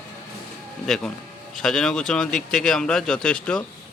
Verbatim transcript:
দেখুন সাজানো গোছানোর দিক থেকে আমরা যথেষ্ট